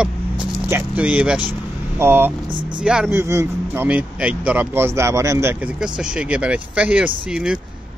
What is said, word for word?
Kettő éves a járművünk, ami egy darab gazdával rendelkezik összességében, egy fehér színű